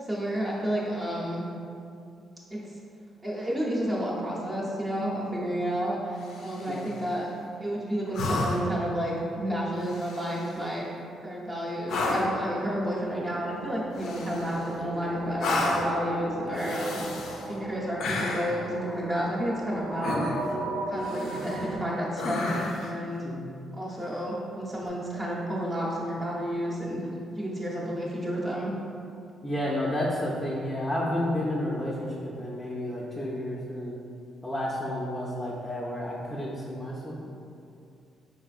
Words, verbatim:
Similar, I feel like, um, it's it it really is just a long process, you know, of figuring it out. Um, and I think that it would be, like, when someone kind of, like, matches or aligns my current values. I have I have a current boyfriend right now, and I feel like, you know, we kind of match and align with our our values, our interests, our future goals, and things like that. So I think it's kind of about kind of, like, attempting to find that spark, and also when someone's kind of overlaps in your values and you can see yourself building a future with them. Yeah, no, that's the thing. Yeah, I've been been in a relationship in maybe like two years, and the last one was like that where I couldn't see myself.